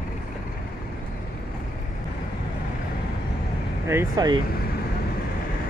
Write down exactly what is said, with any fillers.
É isso aí.